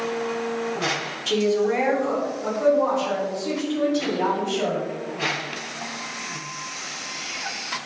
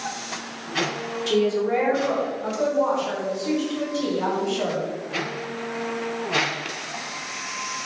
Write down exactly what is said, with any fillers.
She is a rare cook, a good washer, and will suit you to a T, I am sure.